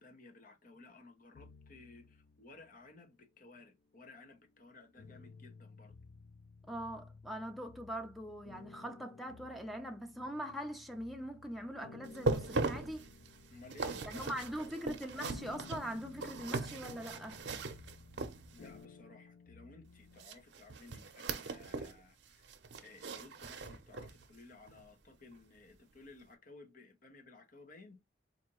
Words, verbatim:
باميه بالعكاوي. لا انا جربت ورق عنب بالكوارع، ورق عنب بالكوارع ده جامد جدا برضه. اه انا دقته برضو، يعني الخلطة بتاعت ورق العنب. بس هم هل الشاميين ممكن يعملوا اكلات زي المصريين عادي؟ امال يعني هم ايه؟ عندهم فكرة المحشي اصلا، عندهم فكرة المحشي ولا لا؟ لا بصراحه انت لو انت تعرفي تعملي اكل، آه، لو انت مثلا تعرفي تقولي لي على طاجن، آه، انت بتقولي العكاوي ب- باميه بالعكاوي باين.